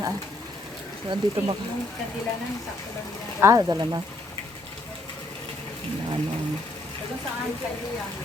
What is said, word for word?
Ah, so, andito mo ka. Ah, dala na. Ano? Saan kayo yan?